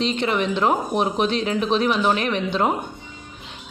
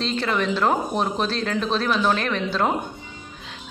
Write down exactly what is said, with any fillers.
சீக்கிரம் வெந்துடும். ஒரு கொதி ரெண்டு கொதி வந்தோடனே வெந்துடும்.